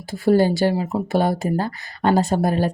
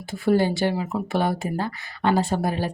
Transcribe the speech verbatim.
Full enjoy ಮಾಡ್ಕೊಂಡು ಪಲಾವ್ ತಿಂದ. ಅನ್ನ ಸಾಂಬಾರೆಲ್ಲ